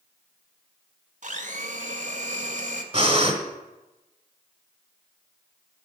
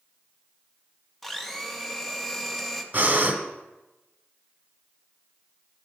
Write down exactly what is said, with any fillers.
(no speech)